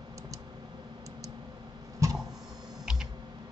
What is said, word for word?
(no speech)